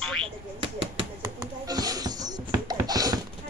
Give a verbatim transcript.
这个的人选，那就应该是他们资本。